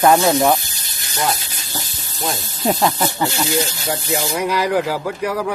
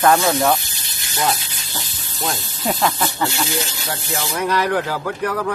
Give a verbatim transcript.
สามรุ่นแล้วว่าไม่กระเทียมง่ายๆด้วยเถอะเกี่ยวกับ